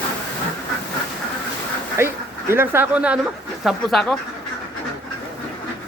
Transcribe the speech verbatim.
Ay, ilang sako na ano ma? Sampu sako?